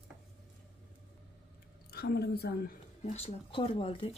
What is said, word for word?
Xamirimizni yaxshilab qorib oldik.